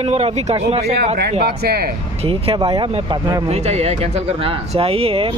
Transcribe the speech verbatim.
अभी कस्टमर से बात किया। ब्रांड बॉक्स है। ठीक है भैया, मैं पता नहीं चाहिए, कैंसिल करना चाहिए।